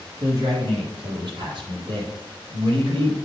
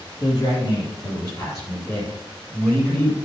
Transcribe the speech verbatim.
So Dragon Age over the past weekend, when you could